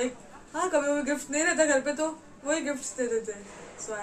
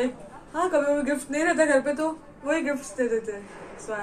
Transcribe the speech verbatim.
हाँ, कभी कभी गिफ्ट नहीं रहता घर पे तो वही गिफ्ट दे देते हैं।